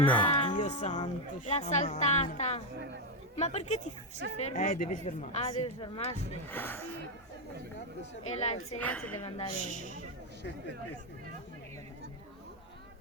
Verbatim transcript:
No. Dio santo. La saltata. Ma perché ti si ferma? Eh, devi fermarsi. Ah, devi fermarsi. E l'insegnante deve andare.